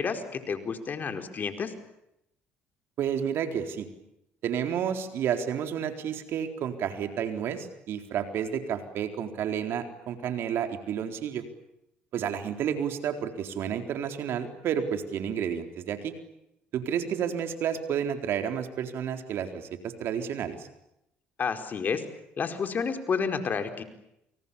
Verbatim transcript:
¿Esperas que te gusten a los clientes? Pues mira que sí. Tenemos y hacemos una cheesecake con cajeta y nuez y frappés de café con calena, con canela y piloncillo. Pues a la gente le gusta porque suena internacional, pero pues tiene ingredientes de aquí. ¿Tú crees que esas mezclas pueden atraer a más personas que las recetas tradicionales? Así es, las fusiones pueden atraer clientes